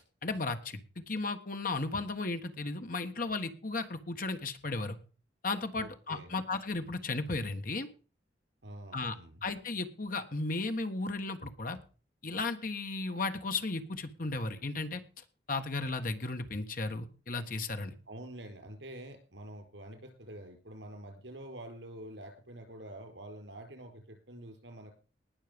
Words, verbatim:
అంటే మరి ఆ చెట్టుకి మాకు ఉన్న అనుబంధమో ఏంటో తెలీదు. మా ఇంట్లో వాళ్ళు ఎక్కువగా అక్కడ కూర్చోవడానికి ఇష్టపడేవారు. దాంతో పాటు ఓకే. ఆహ్, మా తాతగారు ఎప్పుడో చనిపోయారండి. ఆ! ఆహా! అయితే ఎక్కువగా మేమే ఊరెళ్ళినప్పుడు కూడా ఇలాంటి వాటి కోసం ఎక్కువ చెప్తుండేవారు. ఏంటంటే తాతగారు ఇలా దగ్గరుండి పెంచారు, ఇలా చేశారని. అవునులెండి. అంటే మనకు అనిపిస్తది గదా! ఇప్పుడు మన మధ్యలో వాళ్ళు లేకపోయినా కూడా వాళ్ళు నాటిన ఒక చెట్టుని జూసినా మనకు